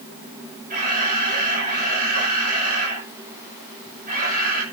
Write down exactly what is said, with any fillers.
(no speech)